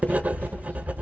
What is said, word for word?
(no speech)